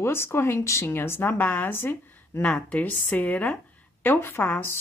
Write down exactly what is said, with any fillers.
duas correntinhas na base, na terceira, eu faço